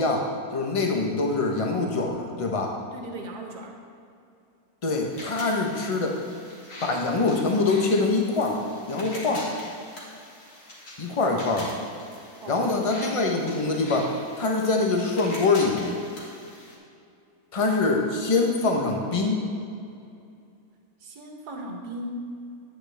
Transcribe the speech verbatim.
样，就是那种都是羊肉卷，对吧？对对对，羊肉卷。对，他是吃的，把羊肉全部都切成一块儿，羊肉块儿，一块儿一块儿。然后呢，咱另外一个不同的地方，它是在这个涮锅里，它是先放上冰。